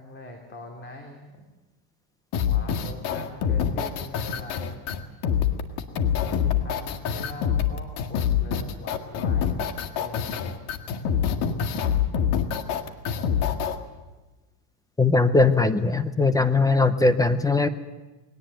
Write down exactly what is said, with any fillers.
รั้งแรกตอนไหนว้าวเป็นเรื่องอะไรผมจำเตือนฝ่ายหญิงแล้วเธอจำได้ไหมเราเจอกันครั้งแรก